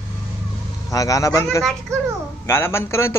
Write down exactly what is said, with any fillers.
हाँ गाना बंद कर, गाना बंद करो तो